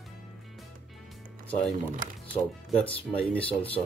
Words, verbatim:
sa Imon. So that's my initial. So